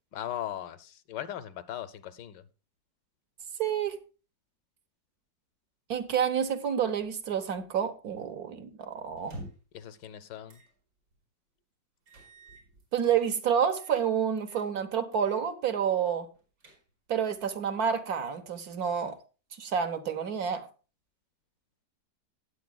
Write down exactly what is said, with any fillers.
Vamos. Igual estamos empatados cinco a cinco. Sí. ¿En qué año se fundó Levi Strauss and Co? Uy, no. ¿Y esos quiénes son? Pues Levi Strauss fue un, fue un antropólogo, pero, pero esta es una marca, entonces no, o sea, no tengo ni idea.